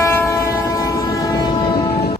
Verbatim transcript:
(no speech)